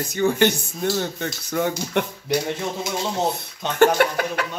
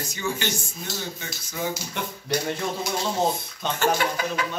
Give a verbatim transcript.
Eski o eşsinde mi? Kusura bakma. B M W otomobil olamaz. Tanklar, tankları bunlar.